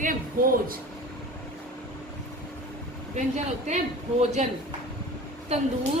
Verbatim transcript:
भोज, व्यंजन होते हैं भोजन। तंदूर